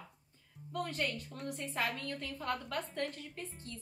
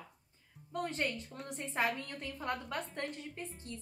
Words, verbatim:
Bom, gente, como vocês sabem, eu tenho falado bastante de pesquisa.